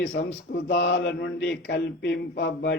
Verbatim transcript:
సంస్కృతాల నుండి కల్పింపబడి